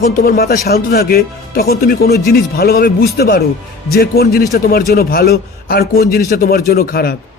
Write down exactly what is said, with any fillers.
যখন তোমার মাথা শান্ত থাকে তখন তুমি কোনো জিনিস ভালোভাবে বুঝতে পারো যে কোন জিনিসটা তোমার জন্য ভালো আর কোন জিনিসটা তোমার জন্য খারাপ।